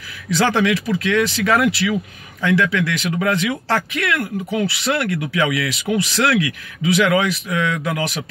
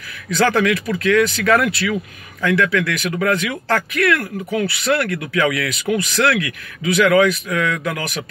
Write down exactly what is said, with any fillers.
exatamente porque se garantiu a independência do Brasil aqui com o sangue do piauiense, com o sangue dos heróis eh, da nossa